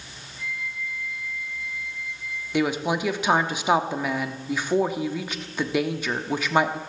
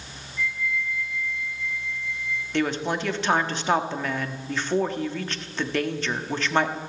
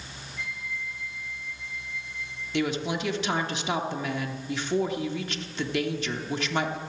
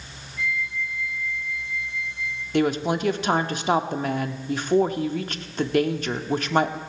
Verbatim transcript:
There was plenty of time to stop the man before he reached the danger which might